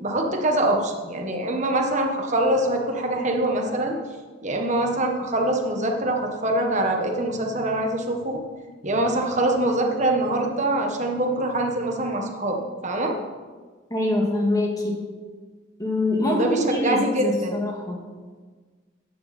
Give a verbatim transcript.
باحط كذا option يعني يا إما مثلًا هاخلّص وهاكل حاجة حلوة مثلًا، يا إما مثلًا هاخلّص مذاكرة وهاتفرّج على بقية المسلسل اللي أنا عايزة أشوفه، يا إما مثلًا هاخلّص مذاكرة النهارده عشان بكرة هانزل مثلًا مع صحابي، فاهمة؟ أيوه فاهماكِ. إمم، وده ممكن تكون بيشجعني لذيذة جدًا. الصراحة.